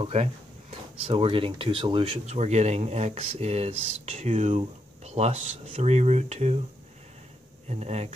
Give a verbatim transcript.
Okay, so we're getting two solutions. We're getting x is two plus three root two, and x